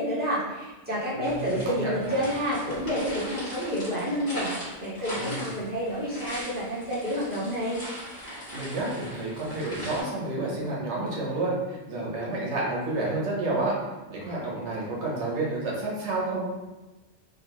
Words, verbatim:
nữa đó, cho các bé tự xây dựng lên trên ha, cũng về cái việc sống hiệu quả hơn nè. Để từng cái năm mình thay đổi sao cho bạn tham gia những hoạt động này. Mình nhá, mình thấy con thay đổi rõ so với bài sinh hoạt nhóm của trường luôn. Giờ bé mạnh dạn và vui vẻ hơn rất nhiều á. Những hoạt động này có cần giáo viên hướng dẫn sát sao không?